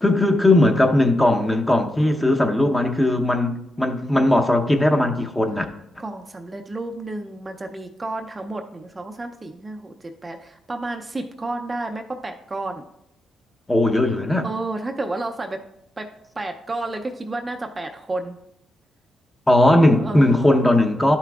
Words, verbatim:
คือคือคือเหมือนกับหนึ่งกล่องหนึ่งกล่องที่ซื้อสำเร็จรูปมานี่คือมันมันมันเหมาะสำหรับกินได้ประมาณกี่คนน่ะกล่องสำเร็จรูปหนึ่งมันจะมีก้อนทั้งหมดหนึ่งสองสามสี่ห้าหกเจ็ดแปดประมาณสิบก้อนได้ไม่ก็แปดก้อนโอ้เยอะอยู่เลยนะเออถ้าเกิดว่าเราใส่ไปไปแปดก้อนเลยก็คิดว่าน่าจะแปดคนอ๋อหนึ่งเอหนึ่งคนอต่อหนึ่งก้อน